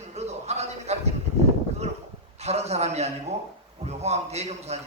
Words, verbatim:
그래도 하나님이 가르치는 그걸 다른 사람이 아니고 우리 홍암 대종사님